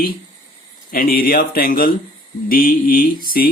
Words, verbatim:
and area of triangle D E C